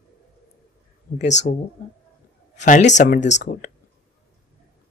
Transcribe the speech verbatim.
Okay, so finally submit this code.